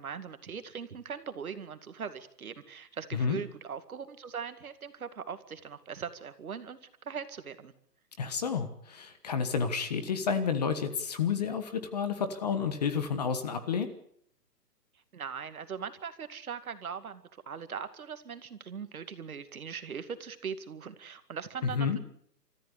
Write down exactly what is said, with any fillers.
Gemeinsame Tee trinken können beruhigen und Zuversicht geben. Das Gefühl, Mhm. gut aufgehoben zu sein, hilft dem Körper oft, sich dann auch besser zu erholen und geheilt zu werden. Ach so. Kann es denn auch schädlich sein, wenn Leute jetzt zu sehr auf Rituale vertrauen und Hilfe von außen ablehnen? Nein, also manchmal führt starker Glaube an Rituale dazu, dass Menschen dringend nötige medizinische Hilfe zu spät suchen. Und das kann dann natürlich Mhm.